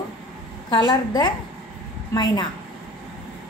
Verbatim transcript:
Color the Maina.